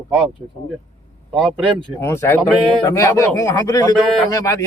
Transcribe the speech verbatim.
ભાવ છે, સમજે? તો આ પ્રેમ છે. હું સાહેબ તમે હું સાંભળી લીધું, તમે મારી